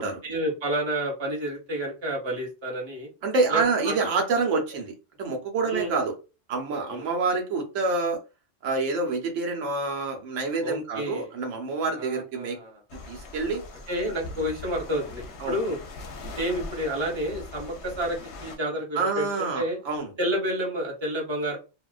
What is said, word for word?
మీరు పలానా పని జరిగితే గనక బలిస్తానని అంటే ఆ! ఇలాంటి ఇది మాటలు ఆచారంగా వచ్చింది. అంటే మొక్కుకోవడమే హ్మ్. కాదు. అమ్మ హ్మ్. అమ్మవారికి ఉత్త ఆహ్, ఏదో వెజిటేరియన్ ఆహ్, నైవేద్యం ఓకే. కాదు. అంటే మా అమ్మవారి దగ్గరికి ఆహా! మేకని తీసుకెళ్ళి అంటే నాకొక విషయం అర్థమవుతుంది. ఇప్పుడు అవును. సేమ్ ఇప్పుడు అలానే సమ్మక్క సారక్కకి జాతరకు ఆ! వెళ్ళినప్పుడు ఏంటంటే అవును. తెల్ల బెల్లం, తెల్ల బంగారం